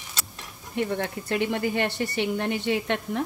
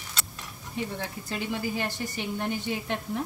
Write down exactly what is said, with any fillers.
हे बघा खिचडीमध्ये हे असे शेंगदाणे जे येतात ना